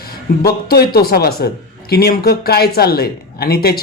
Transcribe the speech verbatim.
बघतोय तो सभासद की नेमकं काय चाललंय आणि त्याची